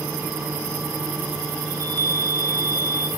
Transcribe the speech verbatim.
(no speech)